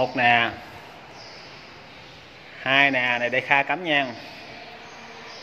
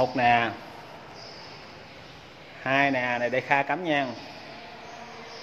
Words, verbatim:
Một nè, hai nè, này để Kha cắm nha.